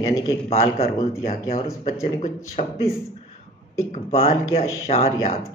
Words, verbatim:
यानी कि इकबाल का रोल दिया गया और उस बच्चे ने कुछ छब्बीस इकबाल के अशार याद